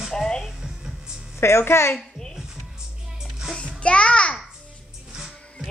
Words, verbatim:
Okay. Say okay. Stop.